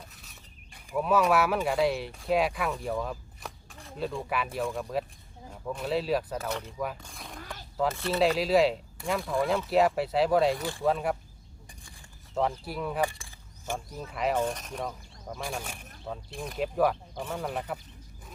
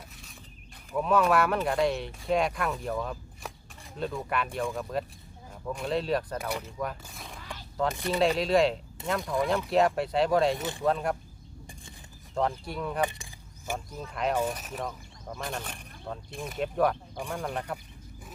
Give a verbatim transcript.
ผมมองว่ามันก็ได้แค่ครั้งเดียวครับฤดูกาลเดียวกับเบิดผมก็เลยเลือกสะเดาดีกว่าตอนกิ่งได้เรื่อยๆย่ำเถาย่ำแก่ไปใส่บ่ได้อยู่สวนครับตอนกิ่งครับตอนกิ่งขายเอาพี่น้องประมาณนั้นแหละตอนกิ่งเก็บยอดประมาณนั้นแหละครับ